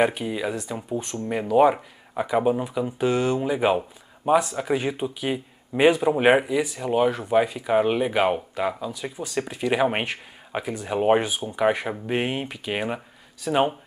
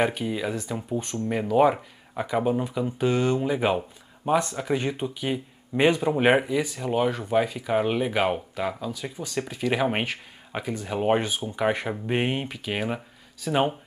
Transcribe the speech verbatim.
que às vezes tem um pulso menor, acaba não ficando tão legal. Mas acredito que mesmo para mulher esse relógio vai ficar legal, tá? A não ser que você prefira realmente aqueles relógios com caixa bem pequena, senão